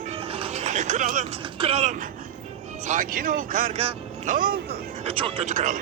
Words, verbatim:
Kralım, kralım. Sakin ol karga. Ne oldu? Çok kötü kralım.